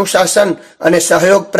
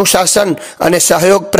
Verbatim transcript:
શાસન અને સહયોગ